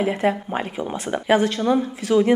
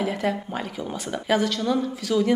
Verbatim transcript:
fəaliyyətə malik olmasıdır. Yazıçının Füzulinin